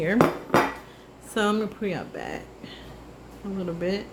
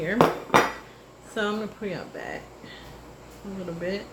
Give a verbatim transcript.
here. So I'm going to put y'all back a little bit.